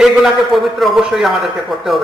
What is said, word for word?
এগুলাকে পবিত্র অবশ্যই আমাদেরকে করতে হবে।